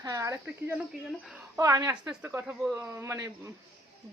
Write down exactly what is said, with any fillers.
হ্যাঁ আরেকটা কী জানো কী জানো ও আমি আস্তে আস্তে কথা মানে